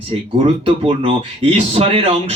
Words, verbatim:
সেই গুরুত্বপূর্ণ ঈশ্বরের অংশ